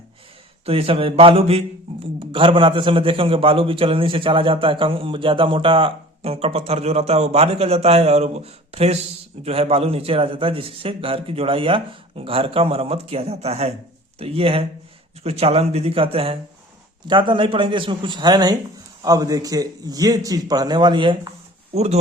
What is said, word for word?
तो ये सब है। बालू भी घर बनाते समय देखे होंगे, बालू भी चलनी से चला जाता है, ज्यादा मोटा कंकड़ पत्थर जो रहता है वो बाहर निकल जाता है और फ्रेश जो है बालू नीचे आ जाता है, जिससे घर की जोड़ाई या घर का मरम्मत किया जाता है। तो ये है, इसको चालन विधि कहते हैं। ज्यादा नहीं पढ़ेंगे, इसमें कुछ है नहीं। अब देखिए ये चीज पढ़ने वाली है, ऊर्ध्व